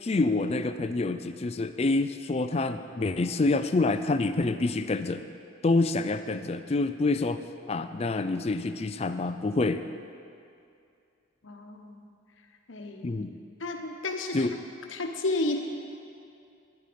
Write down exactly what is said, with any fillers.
据我那个朋友就是 A 说，他每次要出来，他女朋友必须跟着，都想要跟着，就不会说啊，那你自己去聚餐吧，不会。哦，哎，嗯，他但是就他他介意